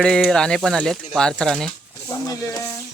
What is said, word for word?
इकडे राणे पण आलेत, पार्थ राणे.